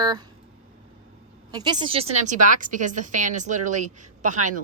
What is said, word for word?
like this is just an empty box because the fan is literally behind the